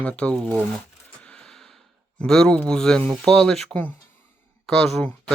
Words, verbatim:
металолому. Беру бузинну паличку, кажу